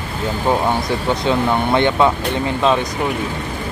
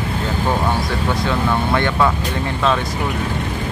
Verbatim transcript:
Yan po ang sitwasyon ng Mayapa Elementary School.